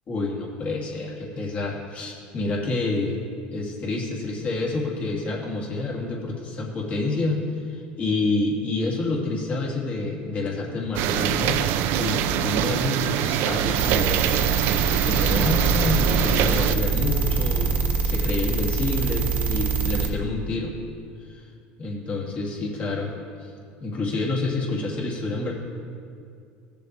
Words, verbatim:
Uy, no puede ser, qué pesar. Mira que es triste, es triste eso, porque sea como sea, era un deportista en potencia. Y, y eso es lo triste a veces de, de las artes marciales, ¿no? Que uno a veces está como, como no, yo no tengo que pelear mucho, se cree invencible y le metieron un tiro. Entonces, sí, claro. Inclusive no sé si escuchaste la historia en